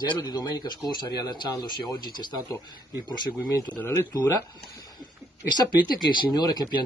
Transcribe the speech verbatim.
zero di domenica scorsa, riallacciandosi oggi c'è stato il proseguimento della lettura, e sapete che il signore che ha piantato